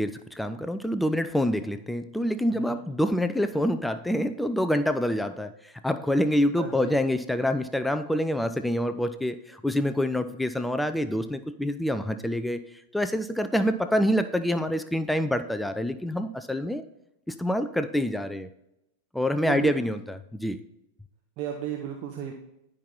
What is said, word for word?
देर से कुछ काम कर रहा हूँ, चलो दो मिनट फ़ोन देख लेते हैं। तो लेकिन जब आप दो मिनट के लिए फ़ोन उठाते हैं, तो दो घंटा बदल जाता है। आप खोलेंगे यूट्यूब, हाँ, पहुँच जाएँगे इंस्टाग्राम, इंस्टाग्राम खोलेंगे, वहाँ से कहीं और पहुँच के उसी में कोई नोटिफ़िकेशन और आ गई, दोस्त ने कुछ भेज दिया, वहाँ चले गए। तो ऐसे-ऐसे करते हमें पता नहीं लगता कि हमारा स्क्रीन टाइम बढ़ता जा रहा है, लेकिन हम असल में इस्तेमाल करते ही जा रहे हैं और हमें आइडिया भी नहीं होता। जी। नहीं, आपने ये बिल्कुल सही